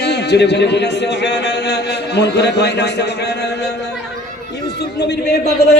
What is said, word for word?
জোরে বলে বলে সুবহানাল্লাহ, মন করে কয় না সুবহানাল্লাহ। ইউসুফ নবীর মেয়ে পাগল